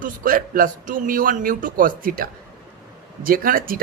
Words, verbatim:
two square plus two mu one mu two cos theta, যেখানে theta